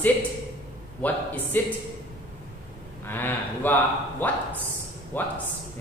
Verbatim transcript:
it what is it อ่าหรือว่า what's what's